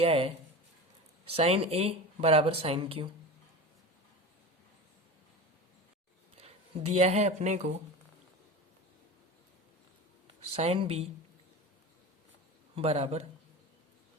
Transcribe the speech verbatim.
क्या है, साइन ए बराबर साइन क्यू दिया है अपने को, साइन बी बराबर